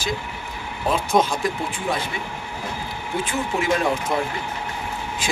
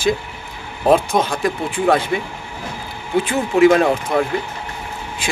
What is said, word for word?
অর্থ হাতে প্রচুর আসবে, প্রচুর পরিমাণে অর্থ আসবে।